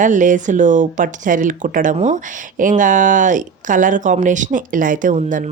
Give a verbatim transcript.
లేసులు పట్టు శారీలు కుట్టడము ఇంకా colour combination ఇలా అయితే ఉందన్నమాట.